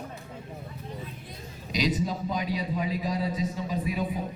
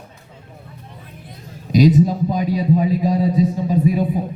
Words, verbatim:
ಏಜ್ಲಂಪಾಡಿಯ ದಾಳಿಗಾರ chess number zero four